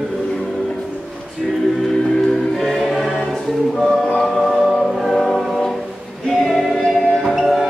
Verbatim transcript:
Today and tomorrow.